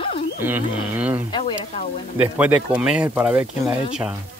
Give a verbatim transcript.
Uh-huh. Es hubiera estado bueno. Después de comer para ver quién uh-huh. la echa.